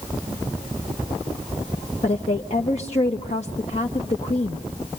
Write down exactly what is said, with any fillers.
But if they ever strayed across the path of the Queen,